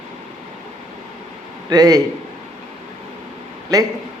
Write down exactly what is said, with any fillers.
రే లే